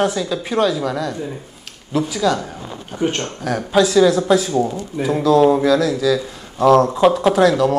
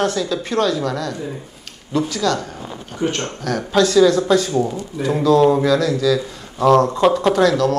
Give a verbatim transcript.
하니까 필요하지만은 네. 높지가 않아요. 그렇죠. 네, 팔십에서 팔십오 네. 정도면은 이제 어, 커, 커트라인 넘어